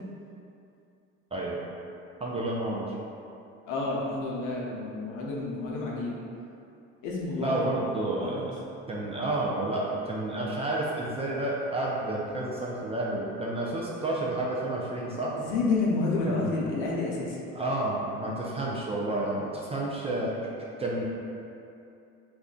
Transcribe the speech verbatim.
ايوه. الحمد لله ان هو مشي. اه الحمد لله، مهاجم مهاجم عجيب. اسمه لا لوحده برضو آه، معروف اصلا. كان اه لا كان انا مش عارف ازاي ده قعد كذا سنه في الاهلي، ده من ألفين وستاشر لحد ألفين وعشرين صح؟ ازاي ده كان مهاجم الاهلي الاهلي اساسي؟ اه ما تفهمش والله، ما تفهمش. ك- ك- كان